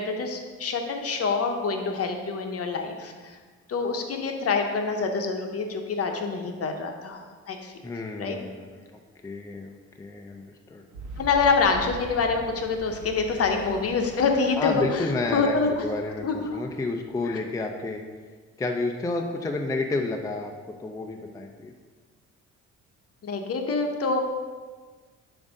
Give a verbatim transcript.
that is shut and sure going to help you in your life, तो उसके लिए thrive करना ज़्यादा ज़रूरी है, जो कि राजू नहीं कर रहा था, I feel, right? Hmm, okay, okay, understood. And अगर आप राजू के बारे में पूछोगे तो उसके लिए तो सारी मूवी उस पे थी हाँ, तो बिल्कुल मैं राजू के बारे में पूछूँगा कि उसको लेके आपके क्या व्यूज़ थे और कुछ अगर नेगेटिव लगा आपको तो वो भी बताएँ प्लीज़? नेगेटिव तो